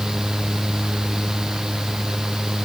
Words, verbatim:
(no speech)